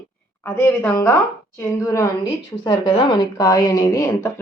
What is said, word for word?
అదేవిధంగా చెందూర అండి, చూసారు కదా మనకి కాయ అనేది ఎంత